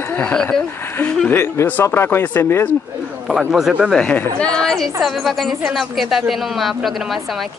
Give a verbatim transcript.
Viu só pra conhecer mesmo? Falar com você também. Não, a gente só veio pra conhecer não, porque tá tendo uma programação aqui.